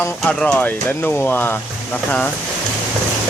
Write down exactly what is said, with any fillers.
อร่อยและนัวนะคะ